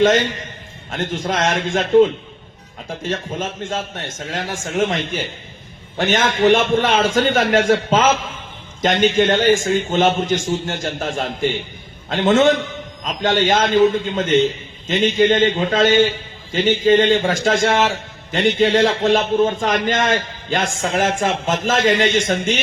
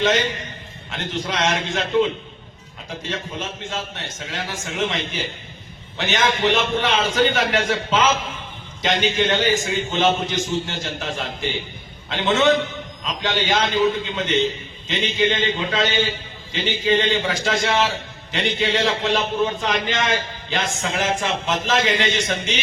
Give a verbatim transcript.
Line आणि दुसरा आयआरबीचा toll. आता त्याच्या खोलात मी जात नाही, सगळ्यांना सगळं माहिती आहे. पण या कोल्हापूरला अडचणीत आणण्याचं पाप त्यांनी केलेलं हे सगळी कोल्हापूरची सुज्ञ जनता जाणते. आणि म्हणून आपल्याला या निवडणुकीमध्ये त्यांनी केलेले घोटाळे, त्यांनी केलेले भ्रष्टाचार, त्यांनी केलेला कोल्हापूरवरचा अन्याय या सगळ्याचा बदला घेण्याची संधी